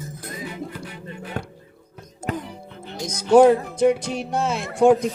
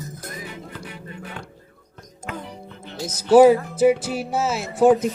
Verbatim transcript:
Score thirty-nine forty.